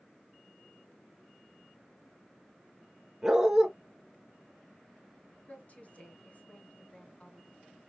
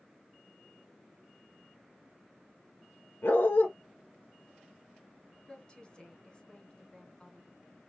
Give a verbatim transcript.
No. From Tuesday, explained my grandfather.